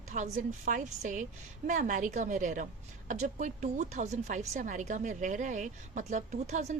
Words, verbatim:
दो हज़ार पाँच से मैं अमेरिका में रह रहा हूँ। अब जब कोई दो हज़ार पाँच से अमेरिका में रह रहा है, मतलब दो हज़ार